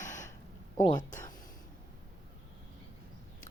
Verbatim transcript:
От.